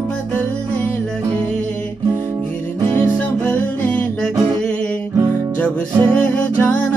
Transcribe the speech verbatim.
बदलने लगे, गिरने संभलने लगे, जब से है जाना